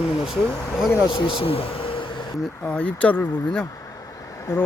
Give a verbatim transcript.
있는 것을 확인할 수 있습니다. 아, 입자를 보면요,